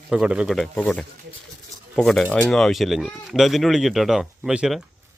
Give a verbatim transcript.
പൊയ്ക്കോട്ടെ പൊയ്ക്കോട്ടെ പൊയ്ക്കോട്ടെ പൊയ്ക്കോട്ടെ അതിനൊന്നും ആവശ്യമില്ല ഇനി ഇത് അതിൻ്റെ ഉള്ളിൽ കിട്ടും കേട്ടോ ബഷീറെ